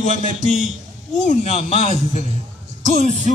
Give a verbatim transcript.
M P, una madre con su